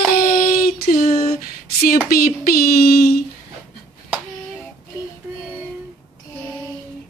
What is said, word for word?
birthday to 小 B B。